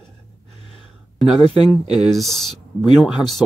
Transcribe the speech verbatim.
Another thing is we don't have solar.